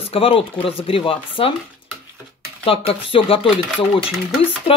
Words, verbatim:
сковородку разогреваться, так как все готовится очень быстро.